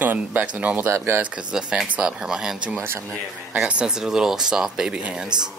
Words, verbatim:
Going back to the normal dab, guys, because the fan slap hurt my hand too much. I'm yeah, I got sensitive little soft baby hands.